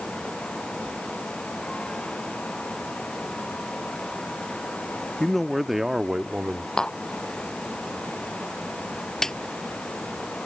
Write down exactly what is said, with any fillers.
You know where they are, white woman.